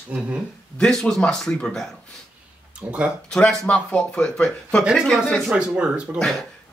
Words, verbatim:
Mm-hmm. This was my sleeper battle. Okay. So that's my fault for for, for and picking this. Trace of words, but go ahead.